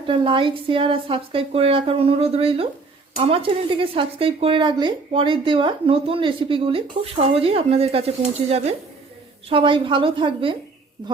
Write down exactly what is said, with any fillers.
একটা like share আর subscribe করে রাখার অনুরোধ রইল। আমার চ্যানেলটিকে সাবস্ক্রাইব করে রাখলে পরের দেওয়া নতুন রেসিপিগুলি খুব সহজেই আপনাদের কাছে পৌঁছে যাবে। সবাই ভালো থাকবেন।